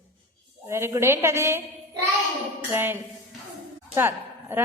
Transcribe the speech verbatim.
Very good. ఏంటది? Train. Start.